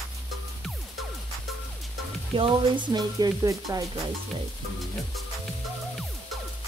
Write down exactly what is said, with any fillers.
You always make your good fried rice, right? Yep.